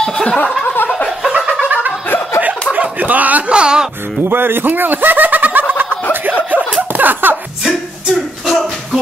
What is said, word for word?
아, 모바일의 혁명. 셋, 둘, 하나, 고!